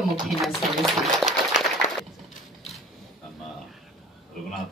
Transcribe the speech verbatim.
मोठी मेसेज